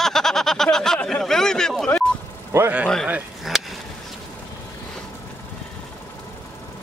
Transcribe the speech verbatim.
Mais oui, mais... Ouais, ouais. ouais.